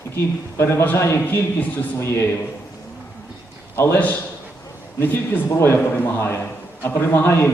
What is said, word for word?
який переважає кількістю своєю. Але ж не тільки зброя перемагає, а перемагає